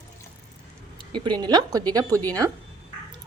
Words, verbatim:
ఇప్పుడు ఇందులో కొద్దిగా పుదీనా,